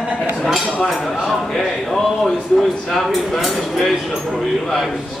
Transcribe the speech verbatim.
Okay, oh, he's doing something very special for you.